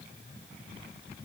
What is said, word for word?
(no speech)